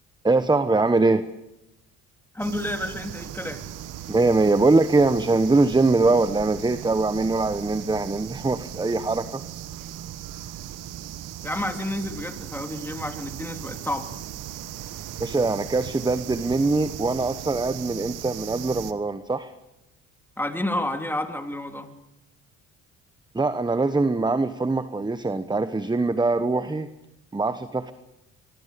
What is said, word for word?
ايه يا صاحبي عامل ايه؟ الحمد لله يا باشا، انت ايه الكلام؟ مية مية. بقول لك ايه، مش هننزلوا الجيم بقى ولا انا زهقت قوي عمالين نقول عايزين ننزل هننزل مفيش اي حركة. يا عم عايزين ننزل بجد في حياة الجيم عشان الدنيا بقت صعبة. باشا انا كاش دلدل مني وانا اصلا قاعد من امتى؟ من قبل رمضان صح؟ قاعدين اه قاعدين قعدنا قبل رمضان. لا انا لازم اعمل فورمة كويسة، يعني انت عارف الجيم ده روحي، ما اعرفش اتنفس.